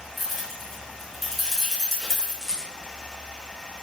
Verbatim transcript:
(no speech)